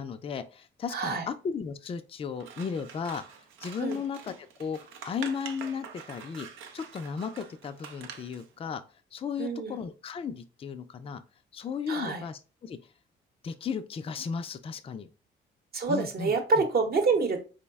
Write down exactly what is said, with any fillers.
なので、確かにはい。アプリの数値を見れば、自分のはい。中でこう曖昧になってたり、ちょっと怠けてた部分っていうか、そういうところのうん。管理っていうのかな、そういうのはい。がしっかりできる気がします、確かに。うんそうですね、やっぱうんうん。りこう目で見る